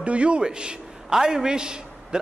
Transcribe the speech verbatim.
do you wish? I wish that